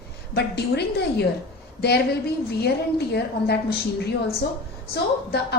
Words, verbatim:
But during the year, there will be wear and tear on that machinery also. So the